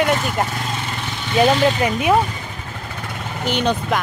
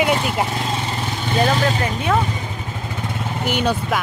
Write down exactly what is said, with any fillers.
Chicas, y el hombre prendió y nos va.